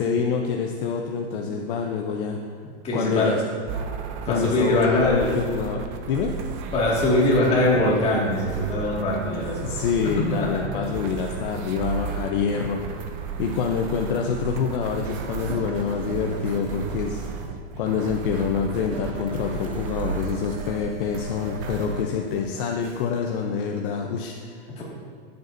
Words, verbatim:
este vino, quiere este otro, entonces va, luego ya. ¿Qué es claro? Para subir y bajar el... ¿Dime? Para subir y bajar el volcán, sí, dale, para subir hasta arriba, bajar hierro. Y cuando encuentras otros jugadores es cuando se vuelve más divertido, porque es cuando se empiezan a enfrentar contra otros jugadores, esos P V P son, pero que se te sale el corazón de verdad. Uy.